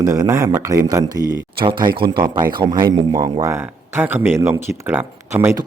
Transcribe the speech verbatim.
เสนอหน้ามาเคลมทันทีชาวไทยคนต่อไปเขาให้มุมมองว่าถ้าเขมรลองคิดกลับทำไมทุก